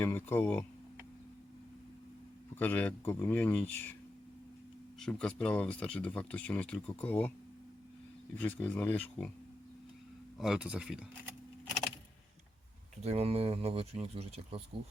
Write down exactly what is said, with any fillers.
Wymieniamy koło. Pokażę, jak go wymienić. Szybka sprawa, wystarczy de facto ściągnąć tylko koło i wszystko jest na wierzchu, ale to za chwilę. Tutaj mamy nowy czynnik zużycia klocków,